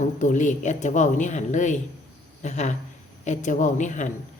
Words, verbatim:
ของตัวเลขแอดจะเว้าในหันเลยนะคะแอดจะเว้าในหัน